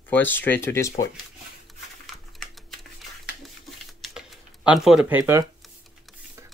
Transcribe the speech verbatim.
First, straight to this point. Unfold the paper.